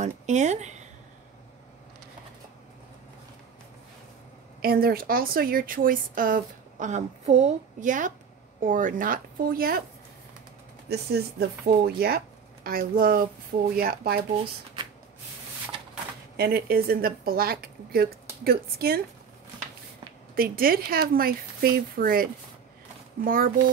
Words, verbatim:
in. And there's also your choice of um, full yap or not full yap. This is the full yap. I love full yap Bibles. And it is in the black goat, goat skin. They did have my favorite marble